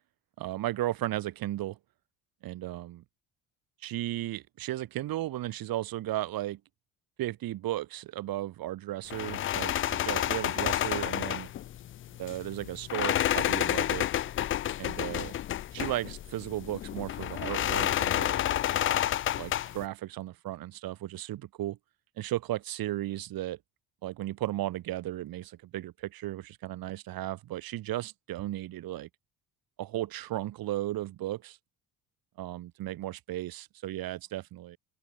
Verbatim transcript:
Uh, my girlfriend has a Kindle, and um, she she has a Kindle, but then she's also got like fifty books above our dresser. Like, yeah, we have a dresser, and then uh, there's like a storage cubby above it. And uh, she likes physical books more for the art, like graphics on the front and stuff, which is super cool. And she'll collect series that, like, when you put them all together, it makes like a bigger picture, which is kind of nice to have. But she just donated like a whole trunk load of books um to make more space. So yeah, it's definitely